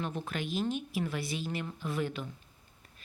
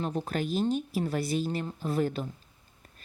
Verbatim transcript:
в Україні інвазійним видом.